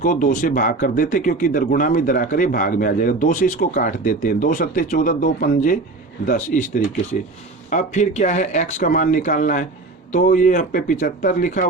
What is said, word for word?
को दो से भाग कर देते, क्योंकि इधर गुणा में इधर आकर ये भाग में आ जाएगा। दो से इसको काट देते हैं, दो सत्ते चौदह, दो पंजे दस, इस तरीके से। अब फिर क्या है, x का मान निकालना है, तो ये यहाँ पे पिचहत्तर लिखा